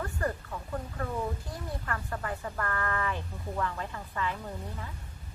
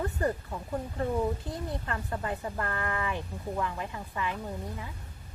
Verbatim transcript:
รู้สึกของคุณครูที่มีความสบายๆคุณครูวางไว้ทางซ้ายมือนี้นะ